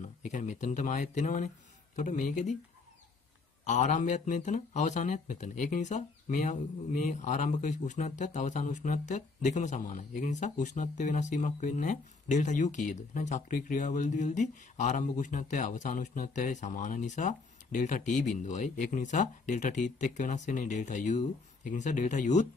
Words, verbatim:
ඒ කියන්නේ මෙතනට මායෙත් එනවනේ. එතකොට මේකෙදි ආරම්භයත් මෙතන අවසානයත් මෙතන. ඒක නිසා මේ මේ ආරම්භක උෂ්ණත්වයත් අවසාන උෂ්ණත්වයත් දෙකම සමානයි. ඒක නිසා උෂ්ණත්වය වෙනස් වීමක් වෙන්නේ නැහැ. ඩෙල්ටා U කීයද? එහෙනම් චක්‍රීය ක්‍රියාවලියේදී ආරම්භක උෂ්ණත්වය අවසාන උෂ්ණත්වයයි සමාන නිසා ඩෙල්ටා T බිඳුවයි. ඒක නිසා ඩෙල්ටා T ත් එක්ක වෙනස් වෙන්නේ ඩෙල්ටා U. ඒක නිසා ඩෙල්ටා U